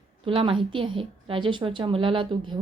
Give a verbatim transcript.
तुला माहिती आहे राजेश्वरच्या मुलाला तू घेऊन